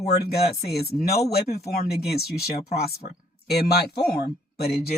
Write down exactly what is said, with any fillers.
The word of God says, no weapon formed against you shall prosper. It might form, but it just